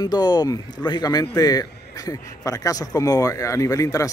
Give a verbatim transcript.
Lógicamente, fracasos como a nivel internacional.